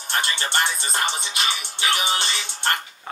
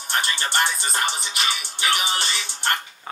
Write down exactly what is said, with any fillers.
I drink the body since I was a kid. Nigga lit. I